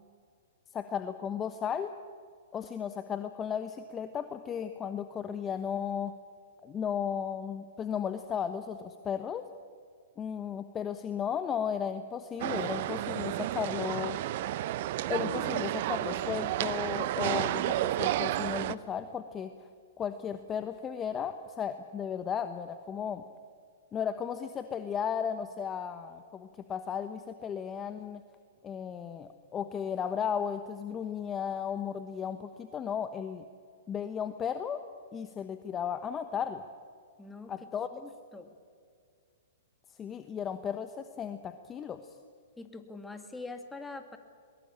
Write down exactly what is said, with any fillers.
sacarlo con bozal o si no sacarlo con la bicicleta porque cuando corría no, no, pues no molestaba a los otros perros. Mm, pero si no, no, era imposible, era imposible sacarlo, era imposible sacarlo suelto o suelto sin el bozal porque cualquier perro que viera, o sea, de verdad, no era como, no era como si se pelearan, o sea, como que pasa algo y se pelean, eh, o que era bravo, entonces gruñía o mordía un poquito, no, él veía a un perro y se le tiraba a matarlo, No, a qué todos. susto. Sí, y era un perro de sesenta kilos. ¿Y tú cómo hacías para, para